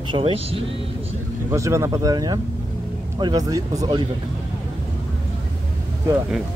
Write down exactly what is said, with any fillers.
Szowej. Warzywa na patelnię. Oliwa z, z oliwek. Tyle.